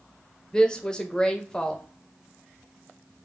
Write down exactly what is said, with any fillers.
This was a grave fault.